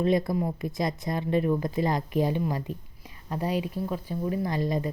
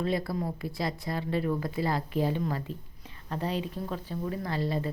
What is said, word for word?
ഉള്ളിയൊക്കെ മൂപ്പിച്ച് അച്ചാറിൻ്റെ രൂപത്തിലാക്കിയാലും മതി. അതായിരിക്കും കുറച്ചും കൂടി നല്ലത്.